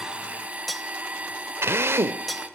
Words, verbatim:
(no speech)